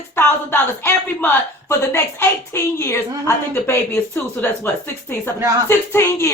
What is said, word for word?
thousand dollars every month for the next eighteen years. Mm-hmm. I think the baby is two, so that's what, sixteen, something, uh-huh. sixteen years.